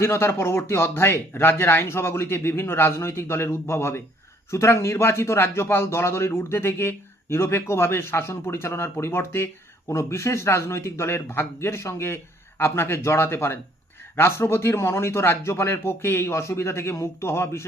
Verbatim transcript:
স্বাধীনতার পরবর্তী অধ্যায়ে রাজ্যের আইনসভাগুলিতে বিভিন্ন রাজনৈতিক দলের উদ্ভব হবে। সুতরাং নির্বাচিত রাজ্যপাল দলাদলির ঊর্ধ্বে থেকে নিরপেক্ষভাবে শাসন পরিচালনার পরিবর্তে কোনো বিশেষ রাজনৈতিক দলের ভাগ্যের সঙ্গে আপনাকে জড়াতে পারেন। রাষ্ট্রপতির মনোনীত রাজ্যপালের পক্ষে এই অসুবিধা থেকে মুক্ত হওয়া বিশেষ